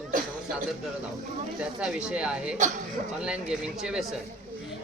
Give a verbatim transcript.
तुमच्यासमोर सादर करत आहोत. त्याचा विषय आहे ऑनलाईन गेमिंगचे व्यसन.